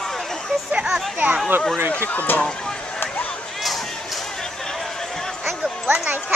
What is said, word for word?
Alright, look, we're going to kick the ball.